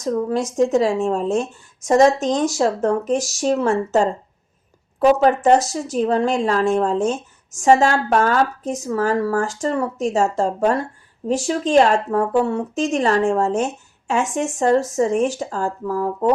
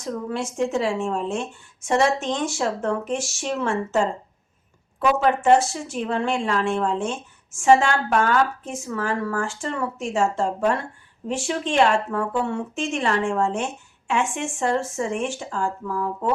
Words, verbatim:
रूप में स्थित रहने वाले सदा तीन शब्दों के शिव मंत्र को प्रत्यक्ष जीवन में लाने वाले सदा बाप के समान मास्टर मुक्तिदाता बन विश्व की आत्माओं को मुक्ति दिलाने वाले ऐसे सर्वश्रेष्ठ आत्माओं को